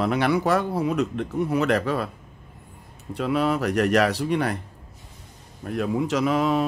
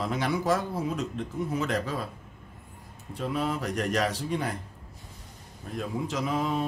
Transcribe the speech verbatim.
Mà nó ngắn quá cũng không có được, cũng không có đẹp các bạn. Cho nó phải dài dài xuống như này. Bây giờ muốn cho nó